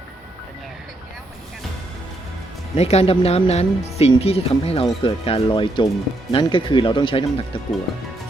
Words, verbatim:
ในการดำน้ำนั้นสิ่งที่จะทำให้เราเกิดการลอยจมนั่นก็คือเราต้องใช้น้ำหนักตะกั่ว